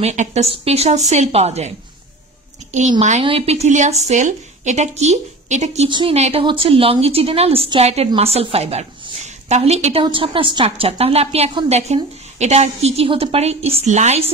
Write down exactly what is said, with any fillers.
में একটা special cell পাওয়া যায় এই মায়োএপিথেলিয়াল সেল এটা কি এটা কিছুই না এটা হচ্ছে লংগিটিউডিনাল স্ট্রাইটেড মাসল ফাইবার তাহলে এটা হচ্ছে আপনার স্ট্রাকচার তাহলে আপনি এখন দেখেন এটা কি কি হতে পারে ইস লাইস